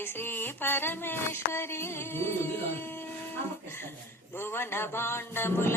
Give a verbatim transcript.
Shri Parameshwari Bhuvana భాండముల